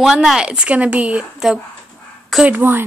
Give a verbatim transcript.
One that it's gonna be the good one.